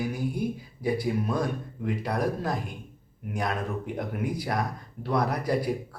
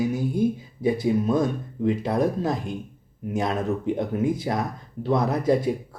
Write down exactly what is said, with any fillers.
नेही ज्याचे मन विटाळत नाही, ज्ञानरूपी अग्नीच्या द्वारा ज्याचे